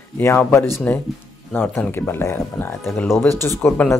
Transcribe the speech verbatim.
यहाँ पर इसने नॉर्थन के बनाया था कि लोवेस्ट स्कोर पर